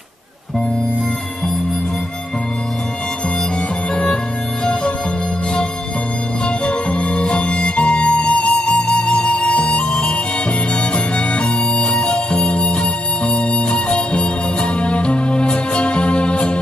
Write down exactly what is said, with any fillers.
(no speech)